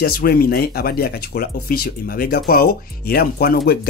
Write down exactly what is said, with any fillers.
just Remy naye abadde akakikola official emabega kwao era mukwano gwe